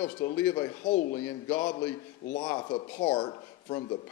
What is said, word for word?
to live a holy and godly life apart from the